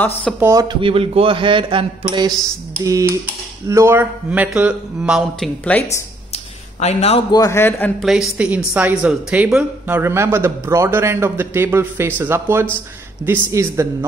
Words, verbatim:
Last support, we will go ahead and place the lower metal mounting plates. I now go ahead and place the incisal table. Now remember, the broader end of the table faces upwards. This is the